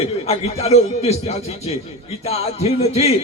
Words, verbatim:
આ ગીતાનો ઉદ્દેશ ત્યાંથી છે. ગીતા આથી નથી.